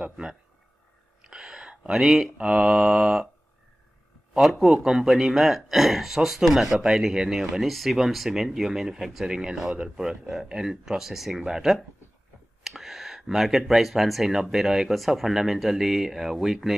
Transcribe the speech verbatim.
साथमा। अनि अर्को कम्पनीमा सस्तोमा तपाईले हेर्ने हो भने Shivam cement, yo manufacturing and other end प्रोसेसिङबाट market price पाँच सय नब्बे रहेको छ। फन्डामेन्टली विक नै